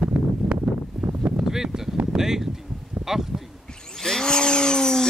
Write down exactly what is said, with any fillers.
twintig, negentien, achttien, zeventien...